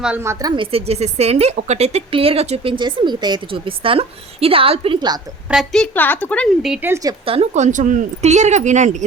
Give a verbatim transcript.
వాళ్ళు మాత్రం మెసేజ్ చేసేసేయండి. ఒకటైతే క్లియర్గా చూపించేసి మిగతా అయితే చూపిస్తాను. ఇది ఆల్పిన్ క్లాత్. ప్రతి క్లాత్ కూడా నేను డీటెయిల్స్ చెప్తాను, కొంచెం క్లియర్గా వినండి.